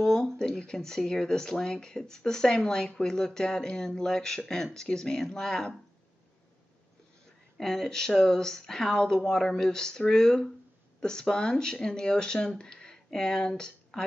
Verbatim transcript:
that you can see here, this link. It's the same link we looked at in lecture, excuse me, in lab. And it shows how the water moves through the sponge in the ocean. And I